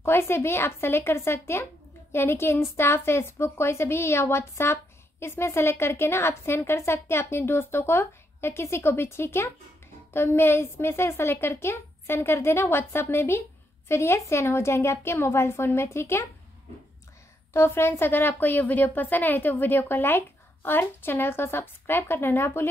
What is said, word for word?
कोई से भी आप सेलेक्ट कर सकते हैं, यानी कि इंस्टा, फेसबुक कोई से भी, या व्हाट्सएप, इसमें सेलेक्ट करके ना आप सेंड कर सकते हैं अपने दोस्तों को या किसी को भी, ठीक है। तो मैं इसमें से सेलेक्ट करके सेंड कर देना व्हाट्सएप में भी, फिर ये सेंड हो जाएंगे आपके मोबाइल फ़ोन में, ठीक है। तो फ्रेंड्स, अगर आपको ये वीडियो पसंद आए तो वीडियो को लाइक और चैनल को सब्सक्राइब करना ना भूलें।